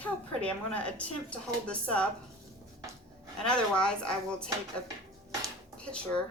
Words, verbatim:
How pretty. I'm going to attempt to hold this up, and otherwise I will take a picture